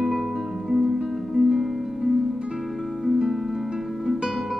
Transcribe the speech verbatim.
(no speech)